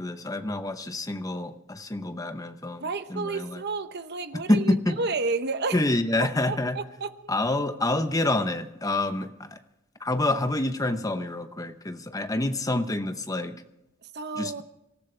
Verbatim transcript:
this. I have not watched a single a single Batman film. Rightfully so, because like, what are you doing? Yeah, I'll I'll get on it. Um, how about how about you try and sell me real quick? Because I, I need something that's like just So